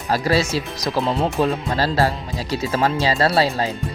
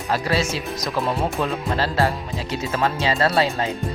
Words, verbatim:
agresif, suka memukul, menendang, menyakiti temannya, dan lain-lain.